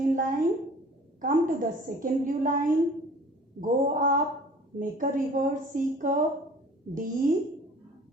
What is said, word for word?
line, come to the second blue line, go up, make a reverse C curve, D,